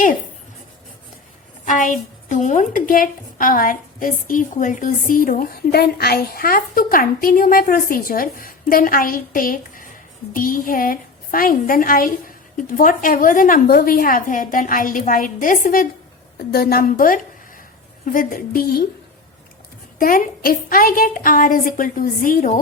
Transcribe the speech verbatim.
if I don't get R is equal to zero, then I have to continue my procedure. Then I'll take D here. Fine. Then I'll, whatever the number we have here, then I'll divide this with the number with D. Then if I get R is equal to zero,